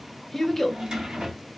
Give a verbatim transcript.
Here we go.